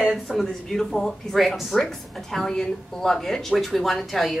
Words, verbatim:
Some of these beautiful pieces bricks. of bricks Italian luggage, which we want to tell you